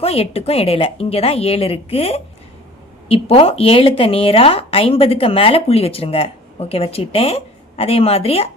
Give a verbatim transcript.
எட்டுக்கும் இடையில இங்கே தான் ஏழு இருக்குது. இப்போ ஏழுக்கு நேராக ஐம்பதுக்கு மேலே புள்ளி வச்சுருங்க. ஓகே, வச்சுட்டேன். அதே மாதிரி